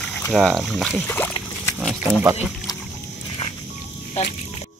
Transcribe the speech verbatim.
Grabe, laki. Mas itong bato.